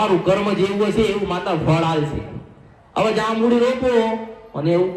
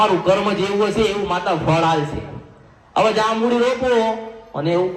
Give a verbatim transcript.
કર્મ જેવું હશે એવું માતા ફળ આલશે. હવે જાંબુડી રોપો અને